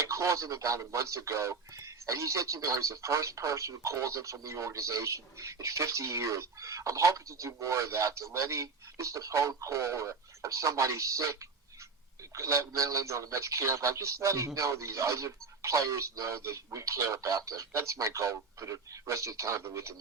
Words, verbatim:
calls him about a month ago, and he said to me, he's the first person who calls in from the organization in fifty years. I'm hoping to do more of that, to let him, just a phone call, or if somebody's sick, let him know the Mets care about. Just let him mm-hmm. know these other players know that we care about them. That's my goal for the rest of the time I'm with the